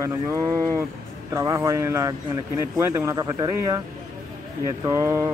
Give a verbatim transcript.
Bueno, yo trabajo ahí en la, en la esquina del puente, en una cafetería, y esto